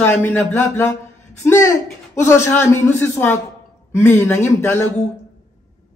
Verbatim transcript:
mina bla bla snake uzoshaya mina usisi wakho mina ngimdala ku